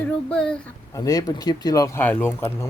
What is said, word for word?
ยูทูบเบอร์ครับอันนี้เป็นคลิปที่เราถ่ายรวมกันทั้ง